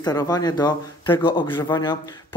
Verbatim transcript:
sterowanie do tego ogrzewania